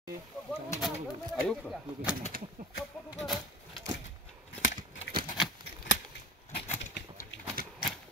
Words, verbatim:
Ayok ka?